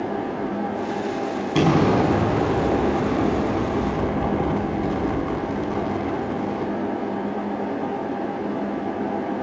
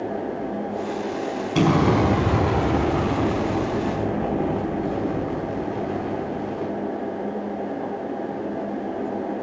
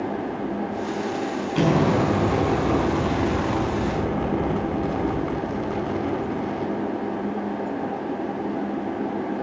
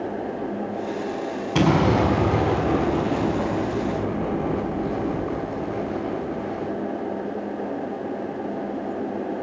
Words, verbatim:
(no speech)